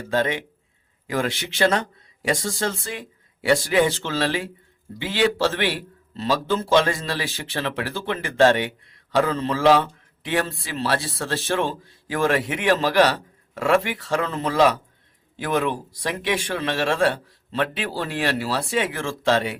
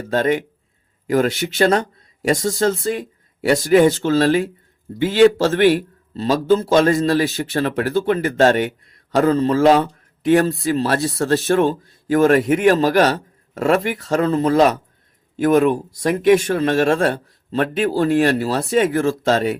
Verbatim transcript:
ಇದ್ದಾರೆ. ಇವರ ಶಿಕ್ಷಣ S S L C S D ಹೈಸ್ಕೂಲ್ನಲ್ಲಿ, B A ಪದವಿ ಮಗ್ದುಮ್ ಕಾಲೇಜಿನಲ್ಲಿ ಶಿಕ್ಷಣ ಪಡೆದುಕೊಂಡಿದ್ದಾರೆ. Harun Mulla T M C ಮಾಜಿ ಸದಸ್ಯರು. ಇವರ ಹಿರಿಯ ಮಗ ರಫೀಕ್ ಹರುಣ್ ಮುಲ್ಲಾ ಇವರು ಸಂಕೇಶ್ವರ ನಗರದ ಮಡ್ಡಿ ಓಣಿಯ ನಿವಾಸಿಯಾಗಿರುತ್ತಾರೆ.